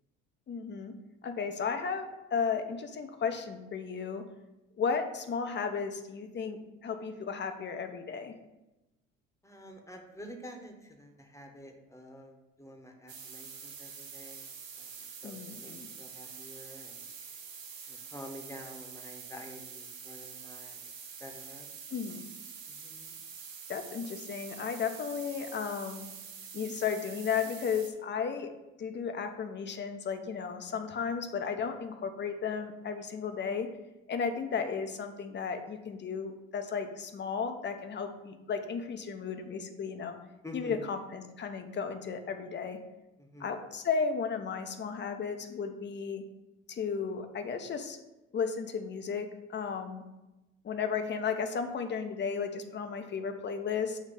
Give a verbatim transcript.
Mhm. Okay, so I have an interesting question for you. What small habits do you think help you feel happier every day? Mhm. Mhm. That's interesting. I definitely um need to start doing that because I do do affirmations like, you know, sometimes, but I don't incorporate them every single day. And I think that is something that you can do that's like small that can help you like increase your mood and basically, you know, give you the confidence to kind of go into every day. I would say one of my small habits would be to, I guess, just listen to music um, whenever I can. Like at some point during the day, like just put on my favorite playlist